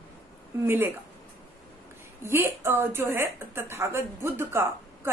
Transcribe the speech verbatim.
मिलेगा। ये जो है तथागत बुद्ध का